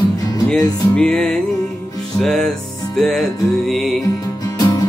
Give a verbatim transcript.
nie zmieni przez te dni.